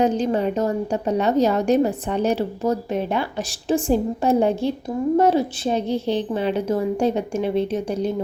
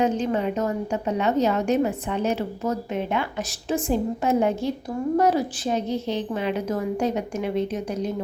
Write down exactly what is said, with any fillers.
ಅಲ್ಲಿ ಮಾಡೋ ಅಂಥ ಪಲಾವ್ ಯಾವುದೇ ಮಸಾಲೆ ರುಬ್ಬೋದು ಬೇಡ, ಅಷ್ಟು ಸಿಂಪಲ್ಲಾಗಿ ತುಂಬ ರುಚಿಯಾಗಿ ಹೇಗೆ ಮಾಡೋದು ಅಂತ ಇವತ್ತಿನ ವಿಡಿಯೋದಲ್ಲಿ